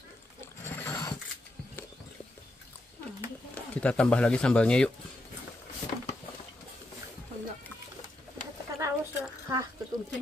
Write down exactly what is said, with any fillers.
Kita tambah lagi sambalnya yuk.